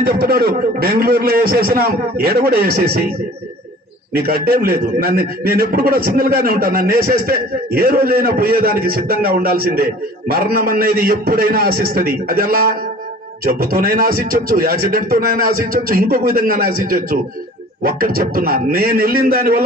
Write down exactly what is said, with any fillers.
చెప్తున్నాడు బెంగళూరులో వేసేసినాం, ఏడ కూడా వేసేసి నీకు అడ్డేం లేదు. నన్ను నేను ఎప్పుడు కూడా సింగిల్ గానే ఉంటాను. నన్ను వేసేస్తే ఏ రోజైనా పోయేదానికి సిద్ధంగా ఉండాల్సిందే. మరణం అనేది ఎప్పుడైనా ఆశిస్తుంది. అది ఎలా? జబ్బుతోనైనా ఆశించవచ్చు, యాక్సిడెంట్ తోనైనా ఆశించవచ్చు, ఇంకొక విధంగానే ఆశించవచ్చు. ఒక్కటి చెప్తున్నా, నేను వెళ్ళిన దాని వల్ల